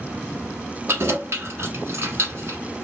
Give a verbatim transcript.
(no speech)